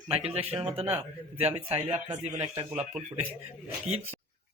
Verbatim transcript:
Michael জ্যাকসনের মতো না যে আমি চাইলে আপনার জীবনে একটা গোলাপ ফুল ফুটে কি